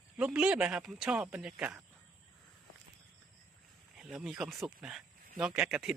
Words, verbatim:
ร่มรื่นนะครับผมชอบบรรยากาศเห็นแล้วมีความสุขนะนอกจากกฐิน